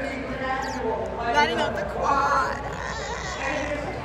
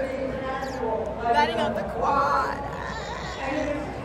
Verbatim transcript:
Landing on the quad.